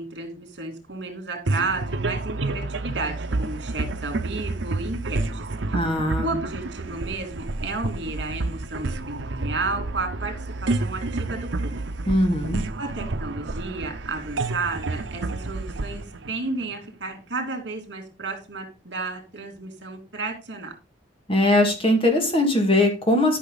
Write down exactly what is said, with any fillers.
transmissões com menos atraso e mais interatividade, como chats ao vivo e enquetes. Ah. O objetivo mesmo é unir a emoção do tempo real com a participação ativa do público. Uhum. Com a tecnologia avançada, essas soluções tendem a ficar cada vez mais próximas da transmissão tradicional. É, acho que é interessante ver como as